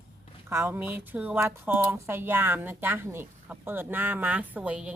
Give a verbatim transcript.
เขามีชื่อว่าทองสยามนะจ๊ะนี่เขาเปิดหน้ามาสวยอย่าง